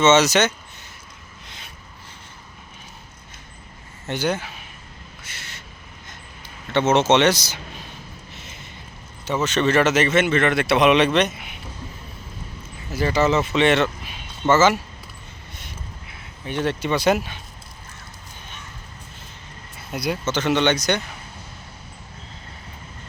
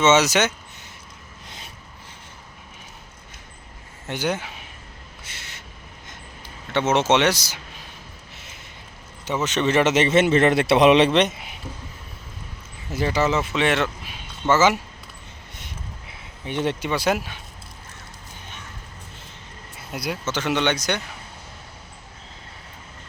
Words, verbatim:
আছে এই যে এটা বড় কলেজ। তো অবশ্যই ভিডিওটা দেখবেন, ভিডিওটা দেখতে ভালো লাগবে। এই যে এটা হলো ফুলের বাগান, এই যে দেখতে পাচ্ছেন, এই যে কত সুন্দর লাগছে।